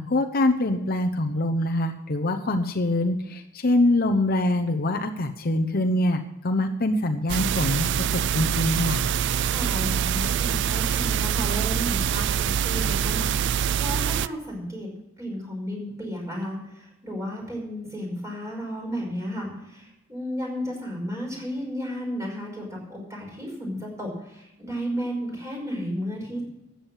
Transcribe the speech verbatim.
พวกการเปลี่ยนแปลงของลมนะคะหรือว่าความชื้นเช่นลมแรงหรือว่าอากาศชื้นขึ้นเนี่ยก็มักเป็นสัญญาณฝนจะตกจริงๆค่ะ ค่ะอย่างนี้นี่เองก็ใช่ไหมคะพอเริ่มเห็นภาพชัดเจนแล้วนะคะแล้วถ้าเราสังเกตกลิ่นของดินเปียกนะคะหรือว่าเป็นเสียงฟ้าร้องแบบเนี้ยค่ะอืมยังจะสามารถใช้ยืนยันนะคะเกี่ยวกับโอกาสที่ฝนจะตกได้แม่นแค่ไหนเมื่อที่